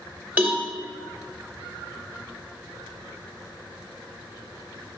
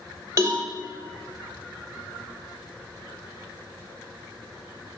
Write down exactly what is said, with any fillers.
(no speech)